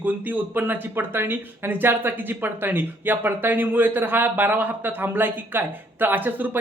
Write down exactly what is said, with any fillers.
कोणती उत्पन्नाची पडताळणी आणि चार चाकीची पडताळणी, या पडताळणीमुळे तर हा बारावा हप्ता थांबलाय की काय, तर अशा स्वरूपात